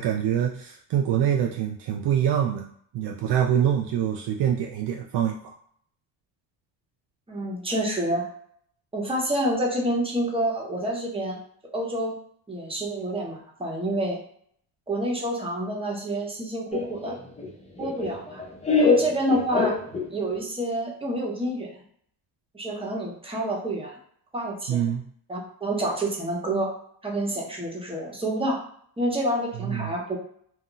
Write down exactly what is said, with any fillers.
感觉跟国内的挺挺不一样的，也不太会弄，就随便点一点放一放。嗯，确实，我发现我在这边听歌，我在这边就欧洲也是有点麻烦，因为国内收藏的那些辛辛苦苦的播不了嘛，然后这边的话有一些又没有音源，就是可能你开了会员，花了钱，嗯然后想找之前的歌，它给你显示就是搜不到，因为这边儿的平台嗯不